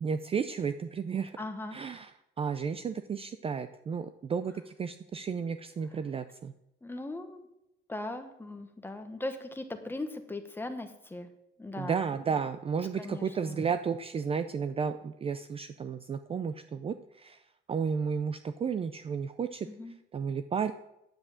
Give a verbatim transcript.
Не отсвечивает, например. Ага. А женщина так не считает. Ну, долго такие, конечно, отношения, мне кажется, не продлятся. Ну да, м, да. Ну, то есть какие-то принципы и ценности, да, Да, да, может быть, какой-то конечно. взгляд общий. Знаете, иногда я слышу там от знакомых, что вот: "Ой, мой муж такой, он ничего не хочет". Мгм. Там или парень